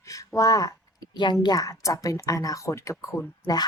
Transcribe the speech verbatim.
ว่ายังอยากจะเป็นอนาคตกับคุณนะคะ